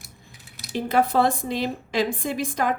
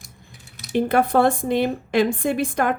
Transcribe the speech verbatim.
इनका first name M से भी स्टार्ट